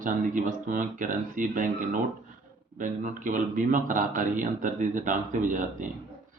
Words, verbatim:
चांदी की वस्तुएं, currency, bank note bank note केवल बीमा कराकर ही अंतर्देशीय डाक से भेजे जाते हैं।